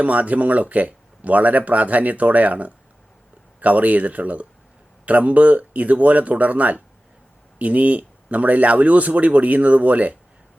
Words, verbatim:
മാധ്യമങ്ങളൊക്കെ വളരെ പ്രാധാന്യത്തോടെയാണ് കവർ ചെയ്തിട്ടുള്ളത്. ട്രംപ് ഇതുപോലെ തുടർന്നാൽ ഇനി നമ്മുടെ ലവലൂസ് പൊടി പൊടിയുന്നത് പോലെ